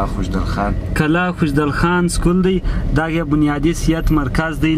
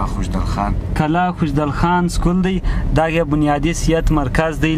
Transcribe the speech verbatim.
خوشدل خان کلا خوشدل خان سکول دی دا یو بنیادی صحت مرکز دی